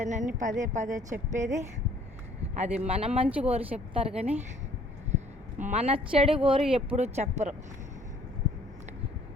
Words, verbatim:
నన్ను పదే పదే చెప్పేది అది మన మంచి కోరి చెప్తారు కానీ మన చెడు కోరి ఎప్పుడు చెప్పరు.